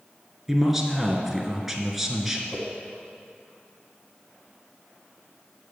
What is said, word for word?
He must have the option of sonship.